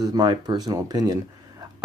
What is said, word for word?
This is my personal opinion.